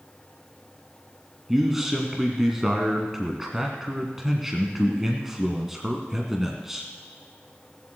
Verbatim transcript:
You simply desire to attract her attention to influence her evidence.